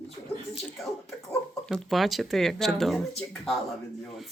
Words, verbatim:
Чого ти чекала такого? От бачите, як да, чудово. Я не чекала від нього.